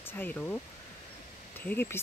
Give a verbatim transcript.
차이로 되게 비슷